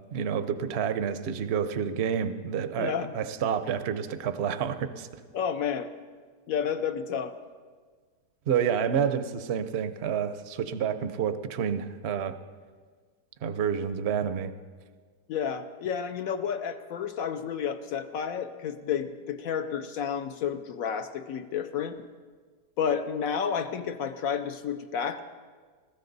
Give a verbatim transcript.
you know, of the protagonist did you go through the game that Yeah. I, I stopped after just a couple hours. Oh man. Yeah, that that'd be tough. So yeah, I imagine it's the same thing, uh, switching back and forth between uh, uh, versions of anime. Yeah, yeah, and you know what? At first, I was really upset by it because they the characters sound so drastically different. But now I think if I tried to switch back,